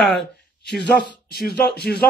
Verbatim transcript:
Uh, she's just, she's just, she's just